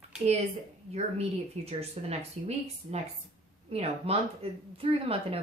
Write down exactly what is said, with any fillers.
is your immediate future. So the next few weeks, next, you know, month, through the month of November.